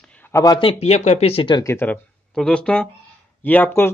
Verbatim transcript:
अब आते हैं पीएफ कैपेसिटर की तरफ। तो दोस्तों ये आपको